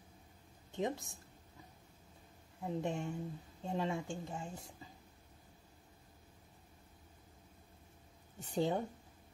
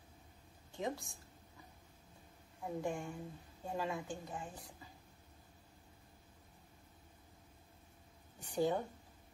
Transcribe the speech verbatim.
cubes. And then, yan na natin guys. I-seal.